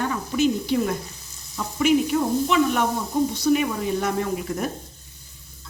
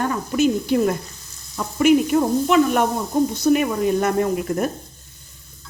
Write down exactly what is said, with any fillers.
நேரம் அப்படி நிற்குங்க, அப்படி நிற்கும். ரொம்ப நல்லாவும் இருக்கும், புசுனே வரும் எல்லாமே உங்களுக்கு. இது